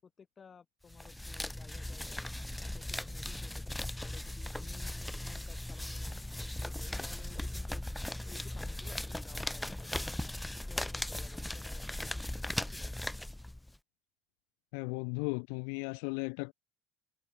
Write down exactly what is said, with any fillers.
প্রত্যেকটা তোমার হচ্ছে জায়গায় জায়গায় প্রত্যেকটা মেডিকেল ভালো যদি নিয়ম কাজ চালানো থাকে তাহলে ওই যে কিন্তু এই যে পানিগুলো আসলে যাওয়া যায় না হ্যাঁ বন্ধু, তুমি আসলে একটা